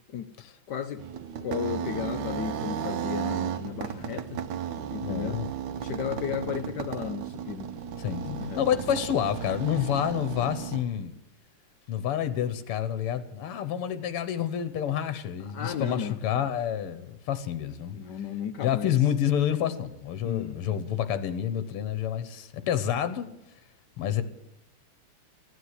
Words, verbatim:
com quase qual eu pegava ali quando fazia na barra reta, entendeu? É. Chegava a pegar quarenta cada lado na subida. Sim. É. Não, vai, vai suave, cara. Não vá, não vá assim. Não vá na ideia dos caras, tá ligado? Ah, vamos ali pegar ali, vamos ver ele pegar um racha. Ah, isso não, pra machucar não. É facinho mesmo. Não, não, nunca já mais. Fiz muito isso, mas hoje eu não faço não. Hoje eu, hum. hoje eu vou pra academia, meu treino já é mais. É pesado, mas é.